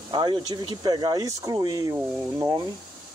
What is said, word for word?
Aí eu tive que pegar e excluir o nome